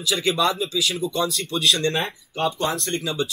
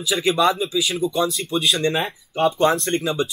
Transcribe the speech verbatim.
के बाद में पेशेंट को कौन सी पोजीशन देना है, तो आपको आंसर लिखना बच्चों।